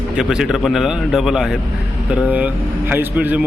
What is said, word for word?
Capacitor पण याला double आहेत. तर हाय स्पीड जे